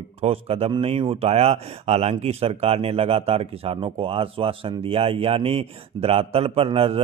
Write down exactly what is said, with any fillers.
ठोस कदम नहीं उठाया। हालांकि सरकार ने लगातार किसानों को आश्वासन दिया, यानी धरातल पर नजर